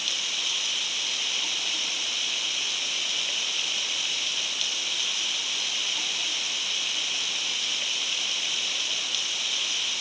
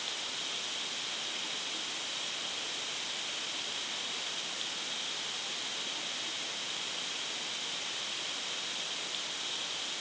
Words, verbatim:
(no speech)